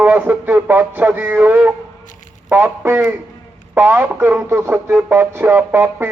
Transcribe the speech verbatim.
ਸੱਚੇ ਪਾਤਸ਼ਾਹ ਜੀ ਉਹ ਪਾਪੀ ਪਾਪ ਕਰਨ ਤੋਂ ਸੱਚੇ ਪਾਤਸ਼ਾਹ ਪਾਪੀ